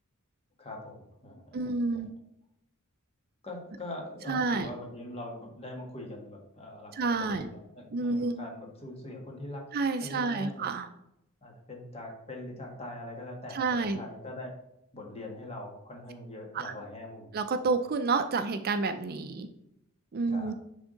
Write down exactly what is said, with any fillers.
ครับผมอา อืม ก็ ก็ ใชก็ถือว่า ่ วันนี้เราแบบได้มาคุยกันแบบ อ่า หลากใชหล่ ายประเด็นเนาะ แบบเรื่องของกอืม ารแบบสูญเสียคนที่รัก ใไม่ใชรู่ ้ไม่ว่าคจะ ่ะ อาจจะเป็นจากเป็นหรือจากตายอะไรก็แล้วแต่ ใชแต่สุดท้าย่ มันก็ได้บทเรียนให้เราค่อนข้างเยอะ ค่หะ ลากหลายแง่มุม แล้วก็โตขึ้นเนาะจากเหตุการณ์แบบนี้ อืครับ ม